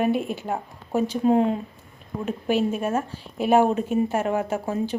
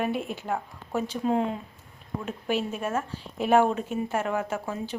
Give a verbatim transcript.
చూడండి ఇట్లా కొంచెము ఉడికిపోయింది కదా. ఇలా ఉడికిన తర్వాత కొంచెం